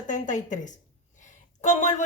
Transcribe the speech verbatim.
setenta y tres. Como el